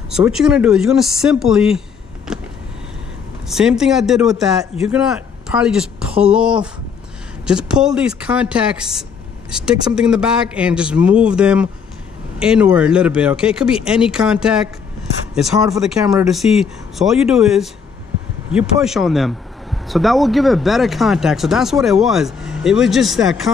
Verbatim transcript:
So what you're gonna do is you're gonna simply, same thing I did with that, you're gonna probably just pull off, just pull these contacts, stick something in the back and just move them inward a little bit, okay? It could be any contact. It's hard for the camera to see, so all you do is you push on them, so that will give it better contact. So that's what it was. It was just that contact.